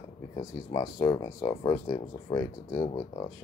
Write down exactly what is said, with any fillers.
because he's my servant. So at first they was afraid to deal with uh,